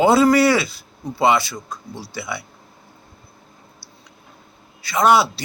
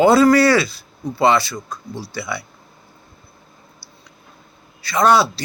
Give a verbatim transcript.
ধর্মের উপাসক বলতে হয়। সারা